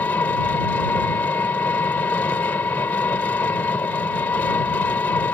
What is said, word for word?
(no speech)